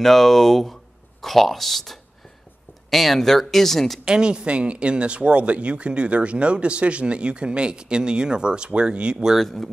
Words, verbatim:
no cost. And there isn't anything in this world that you can do. There's no decision that you can make in the universe where you, where